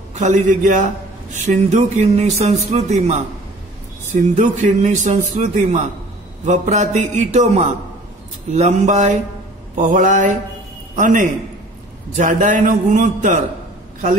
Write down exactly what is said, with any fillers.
ખાલી જગ્યા સિંધુ ખીણની સંસ્કૃતિમાં સિંધુ ખીણની સંસ્કૃતિમાં વપરાતી ઈંટોમાં લંબાઈ, પહોળાઈ અને જાડાઈનો ગુણોત્તર